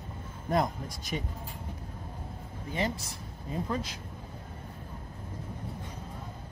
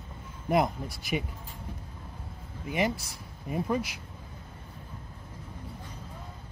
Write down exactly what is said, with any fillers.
Now let's check the amps, the amperage.